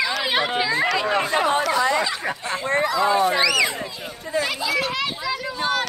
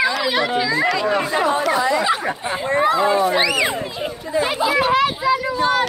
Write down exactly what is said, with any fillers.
Oh, your head's underwater.